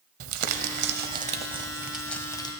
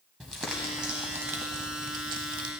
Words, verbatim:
(no speech)